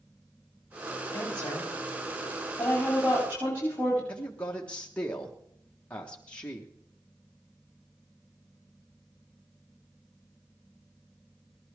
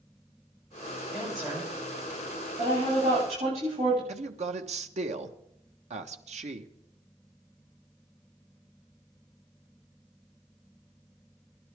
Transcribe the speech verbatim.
Answer: I have about twenty-four. Have you got it stale? Asked she.